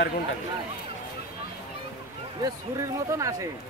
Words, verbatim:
ছুরির মতন আসে।